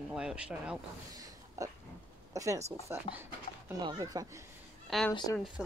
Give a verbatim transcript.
which don't help. I, I think it's called Fern. I'm not a big fan. Um, I'm starting to feel